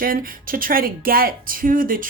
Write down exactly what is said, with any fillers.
to try to get to the